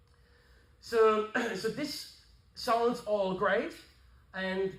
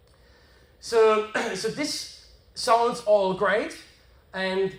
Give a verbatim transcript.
So, so this sounds all great, and